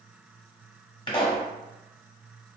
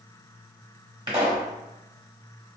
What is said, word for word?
(no speech)